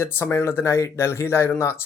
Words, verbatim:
budget സമ്മേളനത്തിനായി ഡൽഹിയിലായിരുന്ന